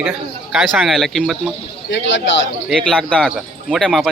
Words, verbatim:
काय सांगायला किंमत मग? एक लाख दहा हजार एक लाख दहा हजार मोठ्या मापा